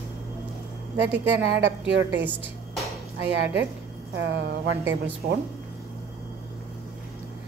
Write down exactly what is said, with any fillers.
that you can add up to your taste. I added uh, one tablespoon.